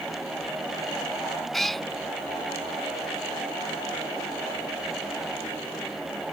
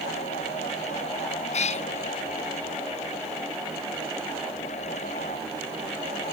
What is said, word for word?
(no speech)